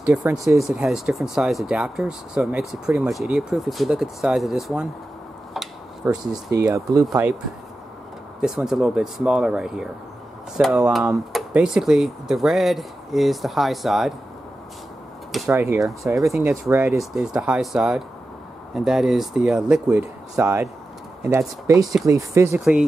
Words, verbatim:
Difference is it has different size adapters, so it makes it pretty much idiot-proof. If you look at the size of this one versus the uh, blue pipe, this one's a little bit smaller right here. So um, basically the red is the high side. It's right here. So everything that's red is, is the high side, and that is the uh, liquid side. And that's basically physically